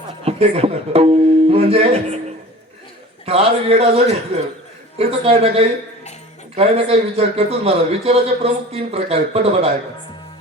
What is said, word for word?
म्हणजे ठार गेडा जर घेतलं तरी तर काही ना काही काही ना काही विचार करतोच मला. विचाराचे प्रमुख तीन प्रकार आहेत, पटपट आहे.